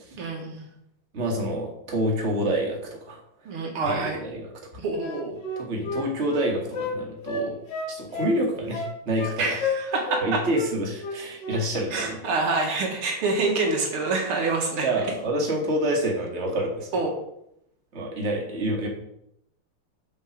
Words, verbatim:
うん。まあその東京大学とか、うん、ある大学とか、特に東京大学とかになると、ちょっとコミュ力がね、ない方が一定数いらっしゃるんですよ。あ、はい。偏見ですけどね、ありますね。いや、私も東大生なんでわかるんですけど、まあ、いない、いる、